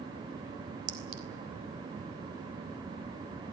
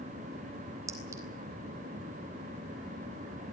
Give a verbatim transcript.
(no speech)